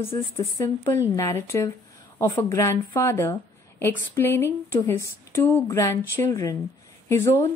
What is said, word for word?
uses the simple narrative of a grandfather explaining to his two grandchildren his own